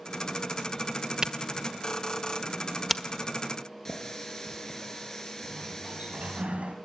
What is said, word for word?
(no speech)